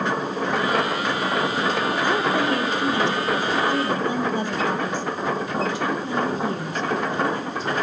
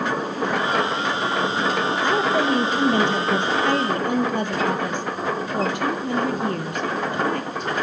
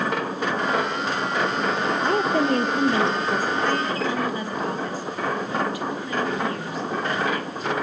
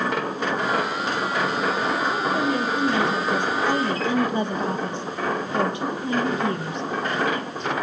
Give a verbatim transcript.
Although we accumulated this highly unpleasant habit for two hundred years,